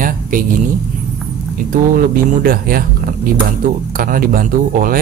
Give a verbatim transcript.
kayak gini itu lebih mudah ya, dibantu karena dibantu oleh